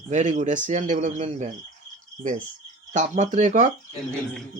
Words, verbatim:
Very good. Asian development bank, বেশ। তাপমাত্রা একক